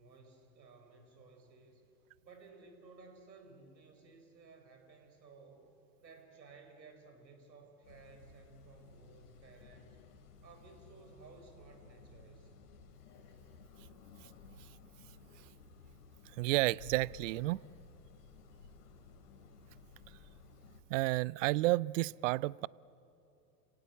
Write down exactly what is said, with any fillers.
moist uh, means oasis. But in reproduction, meiosis uh, happens so that child gets a mix of traits and from both parents, uh, which shows how smart nature is. Yeah, exactly, you know. And I love this part of